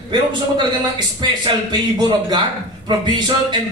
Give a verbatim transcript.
Pero gusto mo talaga ng special favor of God, provision and